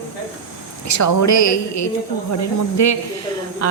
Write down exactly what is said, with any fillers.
শহরে এই এইটুকু ঘরের মধ্যে